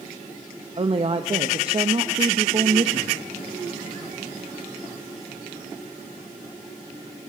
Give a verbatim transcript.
Only I beg it shall not be before midnight.